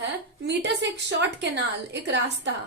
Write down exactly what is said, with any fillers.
है, मीटर से एक शॉर्ट कैनाल, एक रास्ता